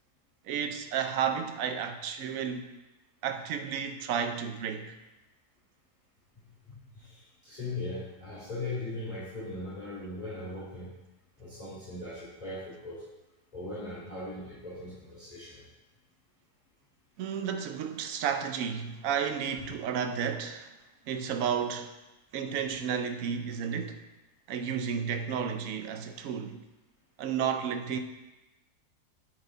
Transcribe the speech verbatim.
It's a habit I actually actively try to break. Same here. I have started leaving my phone in another room when I'm working on something that requires focus or when I'm having important conversation. Mm, that's a good strategy. I need to adapt that. It's about intentionality, isn't it? Uh, using technology as a tool and not letting